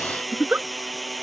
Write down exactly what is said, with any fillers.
(no speech)